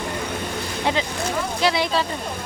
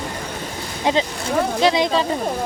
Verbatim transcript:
এটা এটা কেন এই কাটে